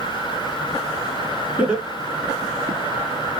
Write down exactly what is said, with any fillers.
(no speech)